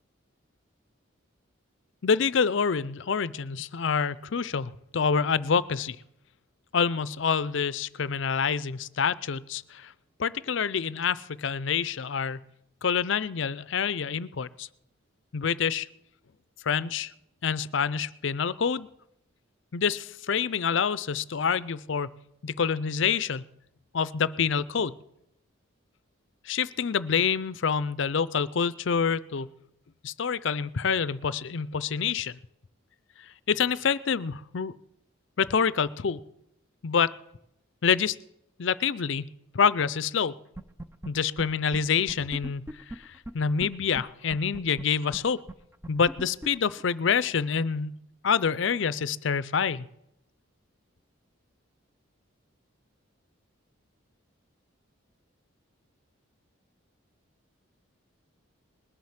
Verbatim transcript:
The legal ori- origins are crucial to our advocacy. Almost all these criminalizing statutes, particularly in Africa and Asia, are colonial area imports. British, French, and Spanish penal code. This framing allows us to argue for decolonization of the penal code, shifting the blame from the local culture to historical imperial impos- impersonation. It's an effective r- rhetorical tool, but legislatively, progress is slow. Discriminalization in Namibia and India gave us hope, but the speed of regression in other areas is terrifying.